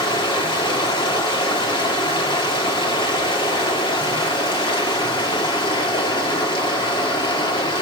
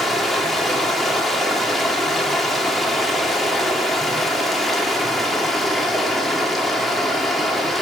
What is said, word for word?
(no speech)